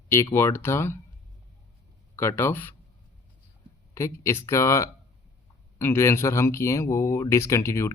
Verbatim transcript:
एक वर्ड था cut off, ठीक। इसका जो आंसर हम किए हैं वो डिसकंटिन्यूड